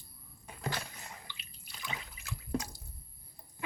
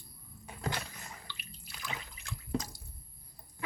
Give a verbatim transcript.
(no speech)